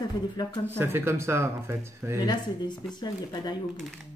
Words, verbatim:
Ça fait des fleurs comme ça. Ça hein. fait comme ça en fait. Mais et... là c'est des spéciales, il n'y a pas d'ail au bout.